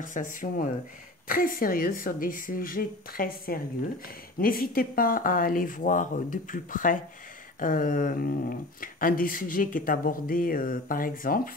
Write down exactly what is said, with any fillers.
conversation euh, très sérieuse sur des sujets très sérieux. N'hésitez pas à aller voir de plus près euh, un des sujets qui est abordé, euh, par exemple.